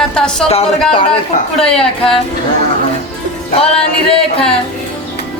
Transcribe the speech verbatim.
তা সত্তর গালটা কুকুরাইয়া খা কলা নিরে খা